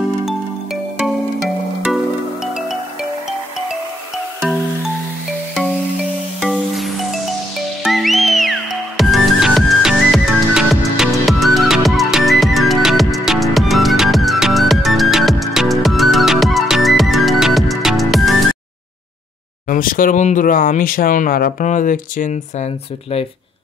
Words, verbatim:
নমস্কার বন্ধুরা, আমি সায়ন আর আপনারা দেখছেন সায়েন্স উইথ লাইফ।